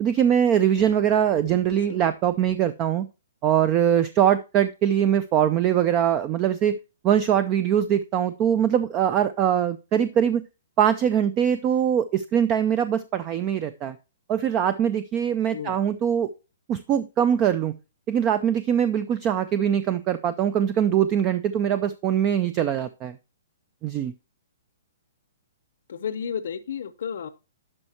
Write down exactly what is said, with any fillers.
तो देखिए मैं रिवीजन वगैरह जनरली लैपटॉप में ही करता हूँ और शॉर्टकट के लिए मैं फ़ॉर्मूले वगैरह मतलब ऐसे वन शॉट वीडियोज़ देखता हूँ तो मतलब अ अर अ, करीब-करीब पाँच छह घंटे तो स्क्रीन टाइम मेरा बस पढ़ाई में ही रहता है। और फिर रात में देखिए मैं हुँ। चाहूँ तो उसको कम कर लूँ, लेकिन रात में देखिए मैं बिल्कुल चाह के भी नहीं कम कर पाता हूँ, कम से कम दो तीन घंटे तो मेरा बस फ़ोन में ही चला जाता है। जी। तो फिर ये बताइए कि आपका